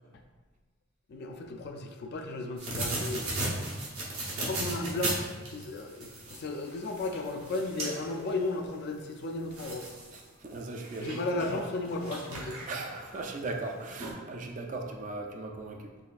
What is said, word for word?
Mais en fait, le problème, c'est qu'il ne faut pas que les réseaux se passent. Quand on a un bloc, c'est raison pas qu'avoir le problème, il est à un endroit et nous, on est en train d'essayer de soigner notre endroit. Ah, ça, je suis... J'ai mal à la jambe, soigne-moi le bras. Ah, je suis d'accord. Ah, je suis d'accord, tu m'as convaincu.